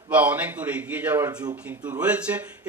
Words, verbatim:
বা অনেক দূর এগিয়ে যাওয়ার যোগ কিন্তু রয়েছে